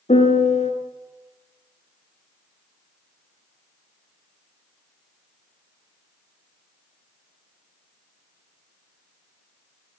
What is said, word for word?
(no speech)